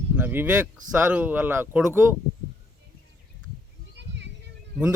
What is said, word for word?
Vivek sir వాళ్ళ కొడుకు